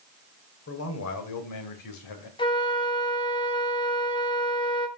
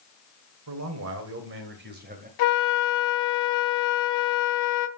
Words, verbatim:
For a long while, the old man refused to have an